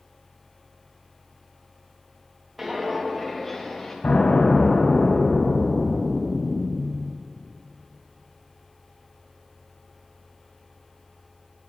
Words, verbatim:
(no speech)